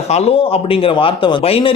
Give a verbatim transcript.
hello அப்படிங்கிற வார்த்தை binary